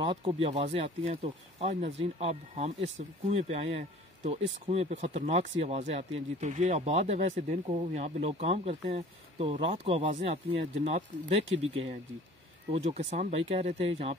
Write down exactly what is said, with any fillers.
रात को भी आवाज़ें आती हैं। तो आज नाज़रीन अब हम इस कुएं पे आए हैं, तो इस कुएं पे ख़तरनाक सी आवाज़ें आती हैं जी। तो ये आबाद है, वैसे दिन को यहाँ पे लोग काम करते हैं, तो रात को आवाज़ें आती हैं, जन्नात देख के भी गए हैं जी। वो जो किसान भाई कह रहे थे यहाँ